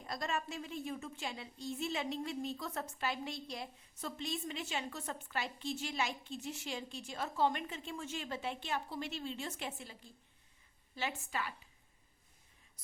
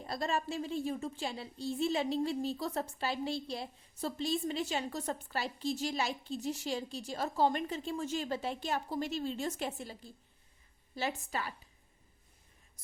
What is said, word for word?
अगर आपने मेरे YouTube channel easy learning with me को सब्सक्राइब नहीं किया है सो प्लीज़ मेरे चैनल को सब्सक्राइब कीजिए, लाइक कीजिए, शेयर कीजिए और कमेंट करके मुझे ये बताएं कि आपको मेरी वीडियोस कैसी लगी। Let's start.